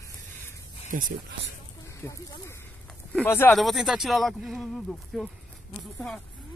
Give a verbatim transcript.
Pensei. Rapaziada, eu vou tentar tirar lá com o Dudu. Porque o Dudu tá...